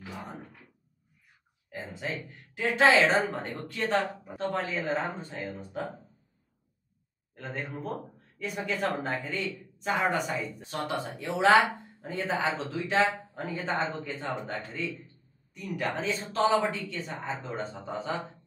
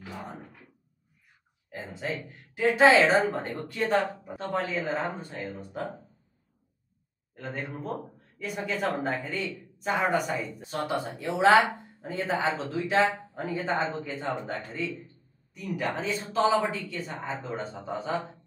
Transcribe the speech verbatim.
हेर्नुहोस् है, टेट्राहेड्रन भनेको के त? तपाईँले यसलाई राम्रोसँग हेर्नुहोस् त, यसलाई देख्नुभयो? यसमा के छ भन्दाखेरि चारवटा साइड सतह छ, एउटा अनि यता अर्को दुईटा अनि यता अर्को के छ भन्दाखेरि तीनटा, अनि यसको तलपट्टि के छ? अर्को एउटा सतह छ,